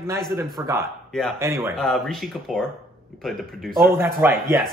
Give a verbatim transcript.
recognized it and forgot. Yeah. Anyway. Uh, Rishi Kapoor, he played the producer. Oh, that's right. Yes.